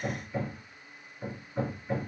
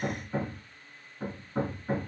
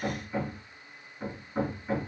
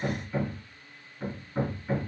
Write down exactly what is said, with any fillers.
(no speech)